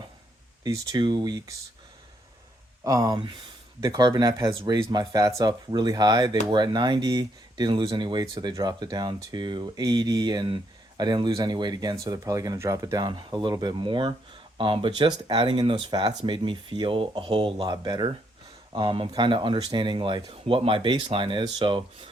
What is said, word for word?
these two weeks, um, the Carbon app has raised my fats up really high. They were at ninety, didn't lose any weight, so they dropped it down to eighty, and I didn't lose any weight again, so they're probably going to drop it down a little bit more. Um, but just adding in those fats made me feel a whole lot better. Um, I'm kind of understanding like what my baseline is. So